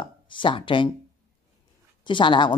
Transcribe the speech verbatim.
下针。接下来我们